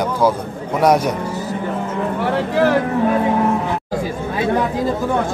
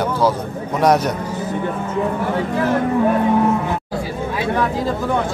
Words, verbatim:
Hozir. Buni ajin.